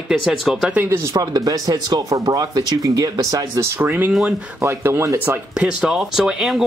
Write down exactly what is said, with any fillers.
this head sculpt. I think this is probably the best head sculpt for Brock that you can get besides the Screaming one, like the one that's like pissed off. So I am going